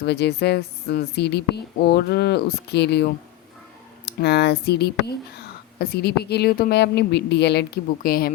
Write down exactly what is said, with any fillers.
तो वजह से सीडीपी और उसके लिए सीडीपी सीडीपी के लिए तो मैं अपनी डीएलएड की बुकें हैं